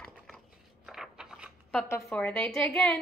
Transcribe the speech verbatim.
But before they dig in,